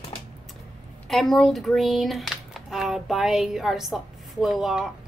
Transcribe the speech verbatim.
Emerald Green uh, by Artist Flo